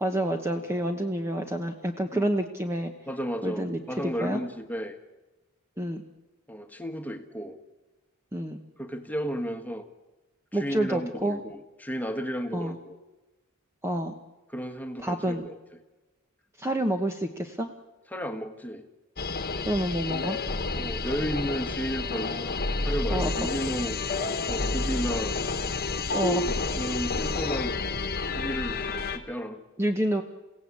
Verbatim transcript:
맞아, 맞아. 걔 완전 유명하잖아. 약간 그런 느낌의 맞아, 맞아. 골든 바닥 리트리버야? 넓은 집에 응, 어, 친구도 있고 응. 그렇게 뛰어놀면서 목줄도 주인이랑도 없고, 놀고 주인 아들이랑도 어, 놀고 어. 그런 사람도 괜찮을 밥은 것 같아. 사료 먹을 수 있겠어? 사료 안 먹지. 그러면 뭐 먹어? 어, 여유 있는 주인일 거는 사료 어, 말고 유기농 어, 고기나 어, 그런 신선한 고기를 빼라. 유기농